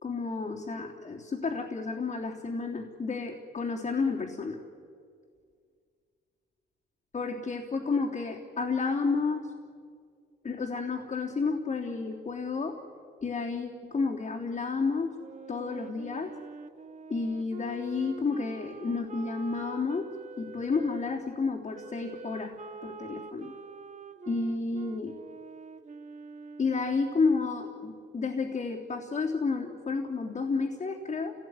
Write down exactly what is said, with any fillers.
Como, o sea, eh, súper rápido, o sea, como a la semana de conocernos en persona. Porque fue como que hablábamos, o sea, nos conocimos por el juego y de ahí como que hablábamos todos los días y de ahí como que nos llamábamos y podíamos hablar así como por seis horas por teléfono. Y, y de ahí como, desde que pasó eso, como fueron como dos meses creo,